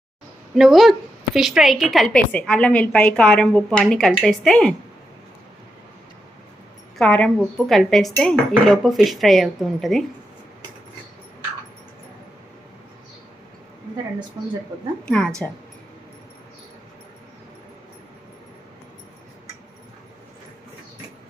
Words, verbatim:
నువ్వు ఫిష్ ఫ్రైకి కలిపేసే అల్లం వెల్లిపాయ కారం ఉప్పు అన్నీ కలిపేస్తే కారం ఉప్పు కలిపేస్తే ఈలోపు ఫిష్ ఫ్రై అవుతూ ఉంటుంది. ఇంకా రెండు స్పూన్లు సరిపోద్దా? చాలు.